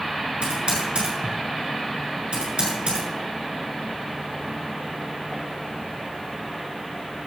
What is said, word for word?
(no speech)